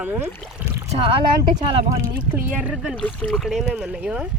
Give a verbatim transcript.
చాలా అంటే చాలా బాగుంది, క్లియర్గా కనిపిస్తుంది ఇక్కడ ఏమేమి ఉన్నాయో.